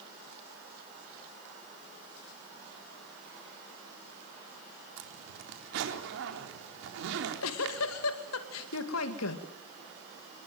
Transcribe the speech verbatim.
You're quite good.